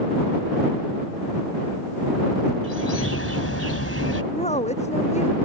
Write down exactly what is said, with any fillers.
No, it's not you.